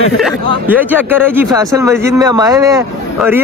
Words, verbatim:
ये चेक करे जी, फैसल मस्जिद में हम आए हुए हैं और ये